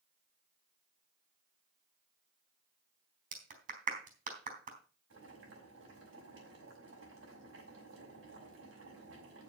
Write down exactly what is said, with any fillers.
(no speech)